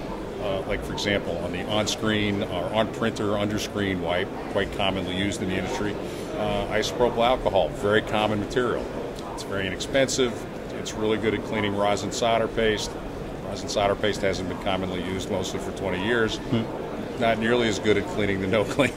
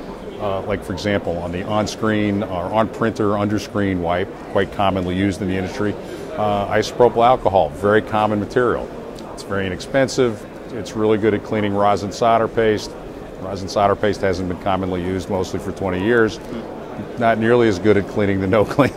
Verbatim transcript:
Uh, like, for example, on the on-screen or on-printer under-screen wipe, quite commonly used in the industry. Uh, isopropyl alcohol, very common material. It's very inexpensive. It's really good at cleaning rosin solder paste. Rosin solder paste hasn't been commonly used mostly for twenty years. Hmm. Not nearly as good at cleaning the no-clean